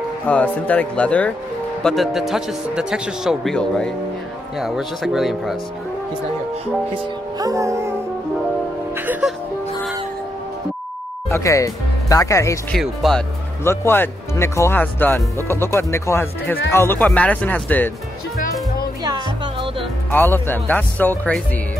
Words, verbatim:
uh, synthetic leather, but the the touch is the texture is so real, right? Yeah. Yeah, we're just like really impressed. He's not here. He's here. Hi. Okay, back at H Q, but look what Nicole has done. Look what look what Nicole has his. Oh, look what Madison has did. She found all these. Yeah, I found all of them. All of them. That's so crazy.